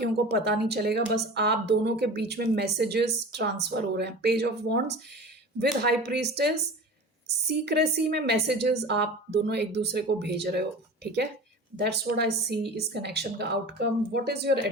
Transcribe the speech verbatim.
को पता नहीं चलेगा, बस आप दोनों के बीच में मैसेजेस ट्रांसफर हो रहे हैं। Page of wands with high priestess, secrecy में मैसेजेस आप दोनों एक दूसरे को भेज रहे हो, ठीक है। दैट्स व्हाट आई सी इस कनेक्शन का आउटकम। What is your